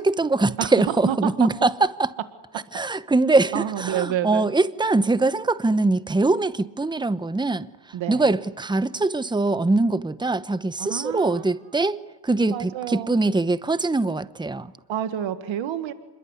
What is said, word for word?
했던 것 같아요 뭔가. 근데 아 어 네네네. 일단 제가 생각하는 이 배움의 기쁨이란 거는 누가 네. 이렇게 가르쳐 줘서 얻는 것보다 자기 스스로 아 얻을 때 그게 배 맞아요. 기쁨이 되게 커지는 것 같아요. 맞아요. 배움이